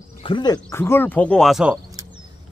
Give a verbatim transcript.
그런데 그걸 보고 와서